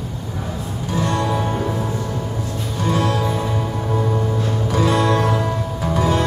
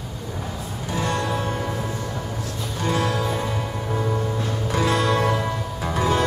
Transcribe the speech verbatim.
(no speech)